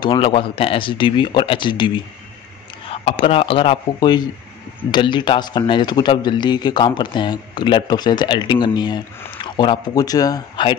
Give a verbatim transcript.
दोनों लगवा सकते हैं, एस डी बी और एच डी बी। अगर अगर आपको कोई जल्दी टास्क करना है, जैसे कुछ आप जल्दी के काम करते हैं लैपटॉप से, जैसे एडिटिंग करनी है और आपको कुछ हाई